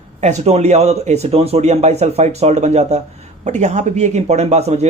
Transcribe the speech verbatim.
Acetone लिया होता तो एसीटोन सोडियम बाइसल्फाइड सॉल्ट बन जाता। बट यहाँ पे भी एक इंपॉर्टेंट बात समझिए,